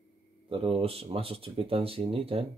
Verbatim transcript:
terus masuk jepitan sini dan